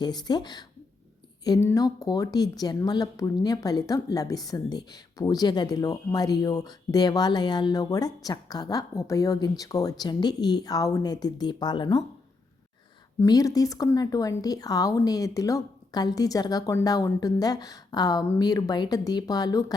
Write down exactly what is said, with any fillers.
చేస్తే ఎన్నో కోటి జన్మల పుణ్య ఫలితం లభిస్తుంది. పూజ గదిలో మరియు దేవాలయాల్లో కూడా చక్కగా ఉపయోగించుకోవచ్చండి ఈ ఆవు నేతి దీపాలను. మీరు తీసుకున్నటువంటి ఆవు నేతిలో కల్తీ జరగకుండా ఉంటుందా? మీరు బయట దీపాలు